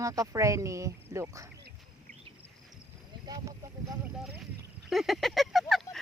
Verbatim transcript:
Mga ka-frenny, look.